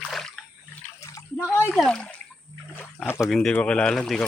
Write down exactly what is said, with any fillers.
Ah, pag hindi ko kilala, hindi ko